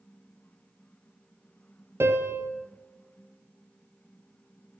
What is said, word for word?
(no speech)